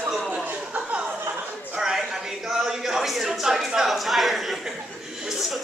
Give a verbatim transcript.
All right, I mean, well, you can always still talking about fire here. We're still